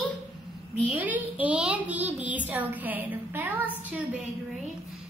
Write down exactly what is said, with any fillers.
Beauty and the Beast. Okay, the bell is too big, right?